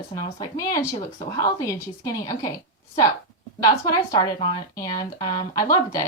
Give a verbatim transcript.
and I was like, man, she looks so healthy and she's skinny. Okay, so that's what I started on, and um, I loved it.